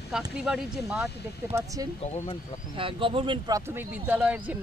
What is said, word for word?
কাকরিবাড়ির যে মাঠ দেখতে পাচ্ছেন গভর্নমেন্ট প্রাথমিক বিদ্যালয়ের যে